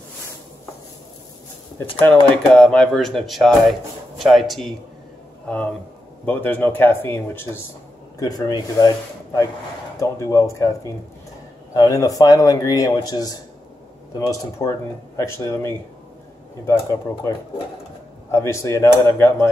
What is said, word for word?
It's kind of like uh, my version of chai, chai tea, um, but there's no caffeine, which is good for me because I, I don't do well with caffeine. Uh, and then the final ingredient, which is the most important, actually let me, let me back up real quick. Obviously, now that I've got my